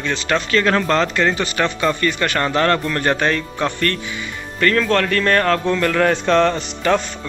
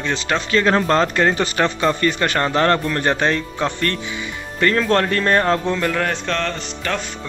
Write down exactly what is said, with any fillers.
Stuff की अगर हम बात करें तो स्टफ़ काफ़ी इसका शानदार आपको मिल जाता है, काफ़ी प्रीमियम क्वालिटी में आपको मिल रहा है इसका स्टफ़।